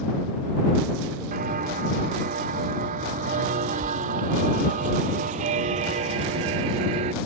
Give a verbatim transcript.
(no speech)